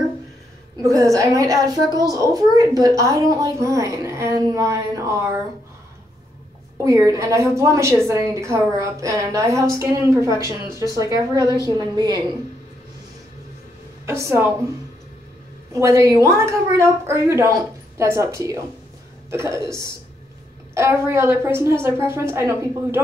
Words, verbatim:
because I might add freckles over it, but I don't like mine, and mine are weird, and I have blemishes that I need to cover up, and I have skin imperfections just like every other human being. So, whether you want to cover it up or you don't, that's up to you, because every other person has their preference. I know people who don't